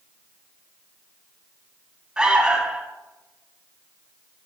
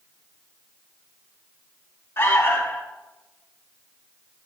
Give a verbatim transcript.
(no speech)